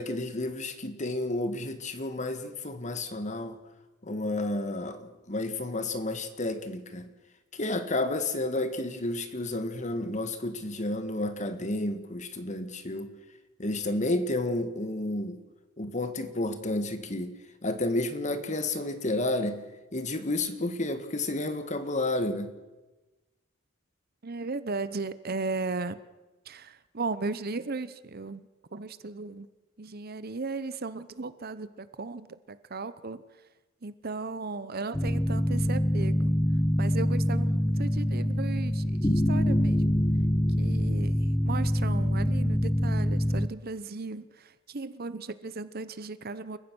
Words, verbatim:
aqueles livros que têm um objetivo mais informacional, uma, uma informação mais técnica, que acaba sendo aqueles livros que usamos no nosso cotidiano acadêmico, estudantil. Eles também têm um, um, um ponto importante aqui, até mesmo na criação literária. E digo isso por quê? Porque você ganha vocabulário, né? É verdade. É... Bom, meus livros, eu, como eu estudo engenharia, eles são muito voltados para conta, para cálculo, então eu não tenho tanto esse apego. Mas eu gostava muito de livros de história mesmo, que mostram ali no detalhe a história do Brasil, quem foram os representantes de cada